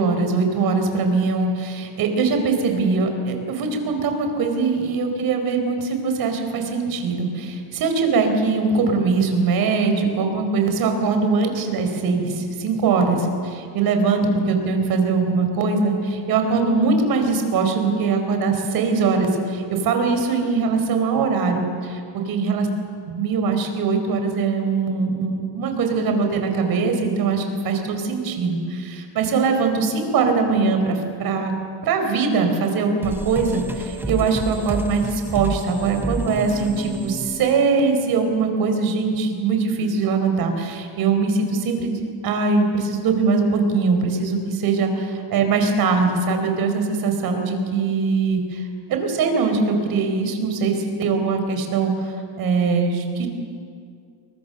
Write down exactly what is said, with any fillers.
horas, oito horas para mim é um eh, eu já percebi, ó, eh, eu vou te contar uma coisa e e eu queria ver muito se você acha que faz sentido. Se eu tiver aqui um compromisso médico, alguma coisa, se eu acordo antes das seis, cinco horas, e levanto porque eu tenho que fazer alguma coisa, eu acordo muito mais disposta do que acordar seis horas. Eu falo isso em relação ao horário, porque em relação a mim eu acho que oito horas é um um uma coisa que eu já botei na cabeça, então acho que faz todo sentido. Mas se eu levanto cinco horas da manhã para para a vida, fazer alguma coisa, eu acho que eu acordo mais disposta. Agora, quando é assim, tipo seis e alguma coisa, gente, muito difícil de levantar. Eu me sinto sempre, de, ai, eu preciso dormir mais um pouquinho, eu preciso que seja é, mais tarde, sabe? Eu tenho essa sensação de que, eu não sei de onde que eu criei isso, não sei se tem alguma questão é, que